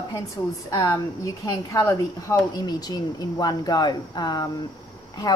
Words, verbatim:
Pencils, um, you can colour the whole image in, in one go. Um,